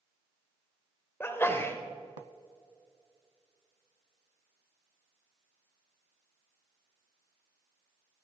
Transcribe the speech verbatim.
(no speech)